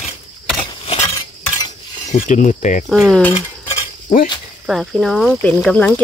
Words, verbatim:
ขุดจนมือแตกเอออุ้ยฝากพี่น้องเป็นกำลัง